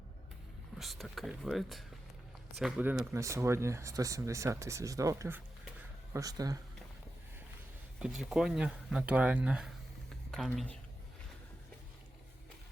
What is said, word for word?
Ось такий вид. Цей будинок на сьогодні сто сімдесят тисяч доларів коштує. Підвіконня, натуральне, камінь.